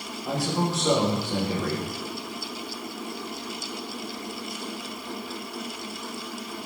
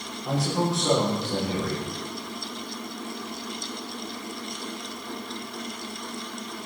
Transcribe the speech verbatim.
I suppose so, said Marie.